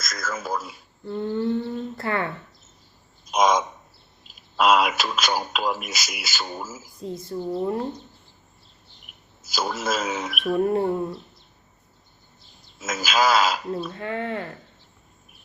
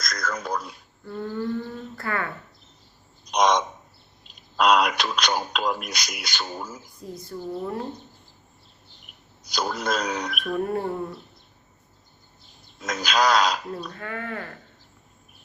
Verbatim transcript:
ซื้อข้างบนอืมค่ะครับอ่าชุดสองตัวมีสี่ศูนย์สี่ศูนย์ศูนย์หนึ่งศูนย์หนึ่งหนึ่งห้าหนึ่งห้า